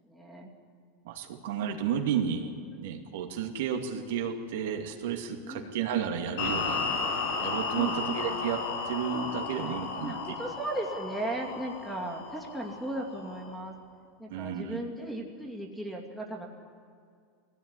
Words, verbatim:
ね。まあ、そう考えると無理にね、こう続けよう続けようってストレスかけながらやるより、やろうと思った時だけやってるだけでもいいのかいや、ほんとなっていう。そうですね。なんか、確かにそうだと思います。なんか自うん。分でゆっくりできるやつが多分